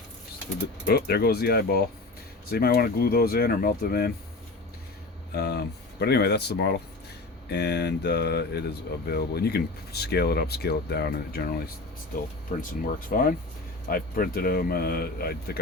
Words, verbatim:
Oh, there goes the eyeball. So you might want to glue those in or melt them in. Um, but anyway, that's the model, and uh, it is available. And you can scale it up, scale it down, and it generally still prints and works fine. I printed them. Uh, I think.